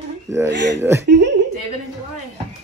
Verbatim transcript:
Yeah, yeah, yeah. David and Goliath.